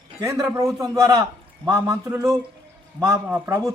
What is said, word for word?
కేంద్ర ప్రభుత్వం ద్వారా మా మంత్రులు మా ప్రభుత్వం